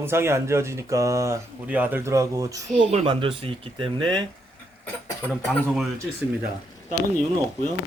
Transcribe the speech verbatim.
영상이 안 지워지니까 우리 아들들하고 추억을 만들 수 있기 때문에 저는 방송을 찍습니다. 다른 이유는 없고요.